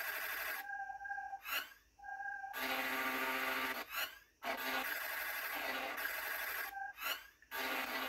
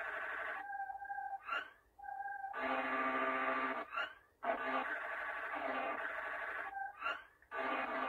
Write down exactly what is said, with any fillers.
(no speech)